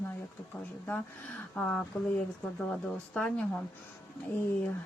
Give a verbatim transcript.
як то кажуть, да? А коли я відкладала до останнього, і